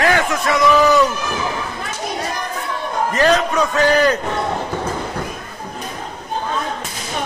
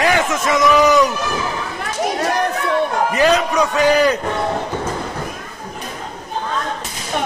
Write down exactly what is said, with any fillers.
¡Eso, Shadow! ¡Bien, profe!